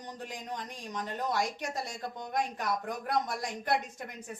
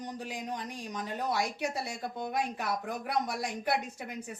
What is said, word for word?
ముందు లేను అని మనలో ఐక్యత లేకపోగా ఇంకా ఆ ప్రోగ్రామ్ వల్ల ఇంకా డిస్టర్బెన్సెస్